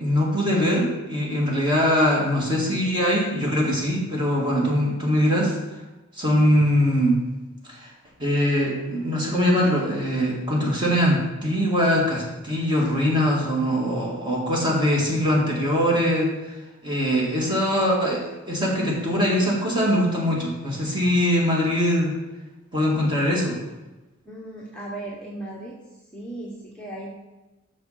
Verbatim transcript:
No pude ver, y en realidad no sé si hay, yo creo que sí, pero bueno, tú, tú me dirás, son, eh, no sé cómo llamarlo, eh, construcciones antiguas, castillos, ruinas o, o- o cosas de siglos anteriores. Eh, esa, esa arquitectura y esas cosas me gustan mucho. No sé si en Madrid puedo encontrar eso. Mm, a ver, en Madrid sí, sí que hay.